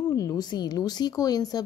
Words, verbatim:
Lucy Lucy को इन सब